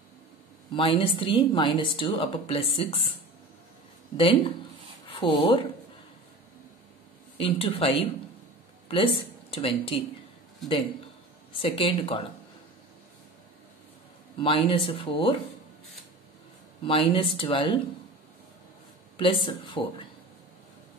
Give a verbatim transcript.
minus three minus two அப்போ plus six, then four into five plus twenty, then second column minus four minus twelve plus four,